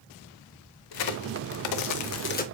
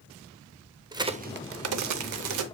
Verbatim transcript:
(no speech)